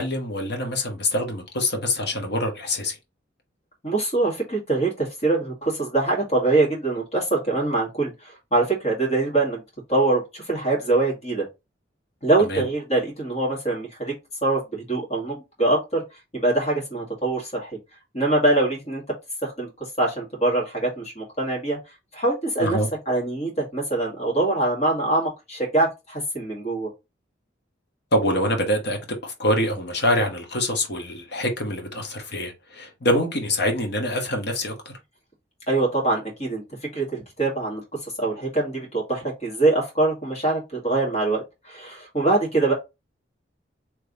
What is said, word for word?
أتعلم والّا أنا مثلًا باستخدم القصة بس عشان أبرر إحساسي؟ بُص، هو فكرة تغيير تفسيرك للقصص ده حاجة طبيعية جدًا وبتحصل كمان مع الكل، وعلى فكرة ده دليل بقى إنك بتتطور وبتشوف الحياة بزوايا جديدة. لو تمام. التغيير ده لقيت إن هو مثلًا بيخلّيك تتصرّف بهدوء أو نضج أكتر، يبقى ده حاجة اسمها تطوّر صحّي. إنّما بقى لو لقيت إن أنت بتستخدم القصة عشان تبرر حاجات مش مقتنع بيها، فحاول تسأل أها. نَفْسك على نيّتك مثلًا أو دَوّر على معنى أعمق يشجّعك تتحسّن من جوّه. طب ولو أنا بدأت أكتب أفكاري أو مشاعري عن القصص والحِكَم اللي بتأثّر فيّا، ده ممكن يساعدني إن أنا أفهم نفسي أكتر؟ أيوه طبعًا أكيد، أنت فكرة الكتابة عن القصص أو الحِكَم دي بتوضّح لك إزاي أفكارك ومشاعرك بتتغيّر مع الوقت. وبعد كده